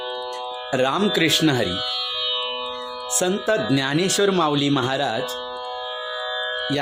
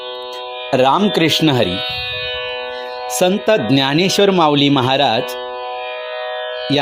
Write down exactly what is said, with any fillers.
Ramakrishna Hari. Sant Dnyaneshwar Mauli Maharaj